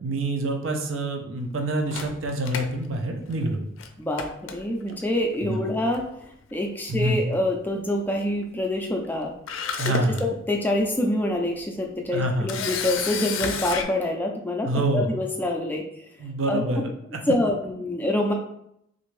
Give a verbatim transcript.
मी जवळपास अ, पंधरा दिवसात त्या जंगलातून बाहेर निघालो. बापरे! म्हणजे हं. एवढा एकशे हं. अ, तो जो काही प्रदेश होता, हां, एकशे हां. सत्तेचाळीस तुम्ही म्हणाले एकशे सत्तेचाळीस हां, हां. किलोमीटरचं जंगल पार पडायला तुम्हाला पंधरा हो. दिवस लागले. अ, बरोबर. खूपच अ, रोमा